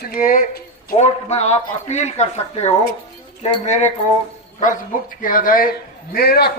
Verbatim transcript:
इसलिए कोर्ट में आप अपील कर सकते हो कि मेरे को कर्ज मुक्त किया जाए। मेरा